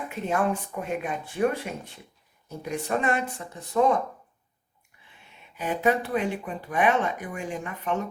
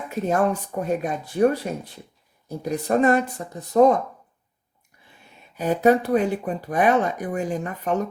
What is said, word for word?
criar um escorregadio, gente. Impressionante essa pessoa. É, tanto ele quanto ela, eu, Helena, falo